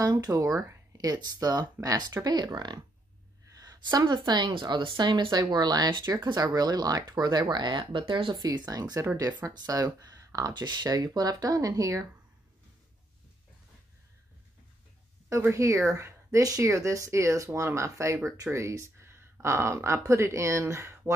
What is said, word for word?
home tour, it's the master bedroom. Some of the things are the same as they were last year because I really liked where they were at, but there's a few things that are different, so I'll just show you what I've done in here. Over here, this year, this is one of my favorite trees. Um, I put it in one